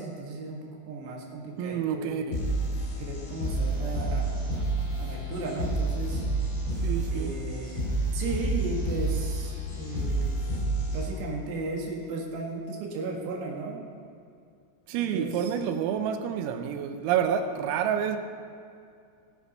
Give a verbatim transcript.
entonces era un poco como más complicado. Mm, ok. Quería como estar a, a mi altura, ¿no? Entonces, sí, sí. Eh, sí, pues, eh, básicamente eso, y pues también te escuché lo del Fortnite, ¿no? Sí, pues, Fortnite lo juego más con mis amigos. La verdad, rara vez